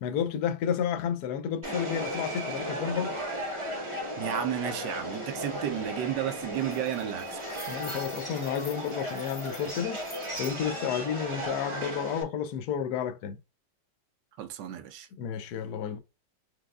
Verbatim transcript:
ما جاوبت ده كده سبعة خمسة، لو انت جاوبت السؤال اللي جاي سبعة ستة ده كسبان برضه. يا عم ماشي يا عم، انت كسبت الجيم ده، بس الجيم الجاي انا اللي هكسب. يعني خلاص، اصلا انا عايز اقوم برضه عشان ايه عندي مشوار كده. لو انتوا لسه قاعدين وانت قاعد برضه على القهوة، خلص المشوار وارجع لك تاني. خلصانه يا باشا. ماشي، يلا باي.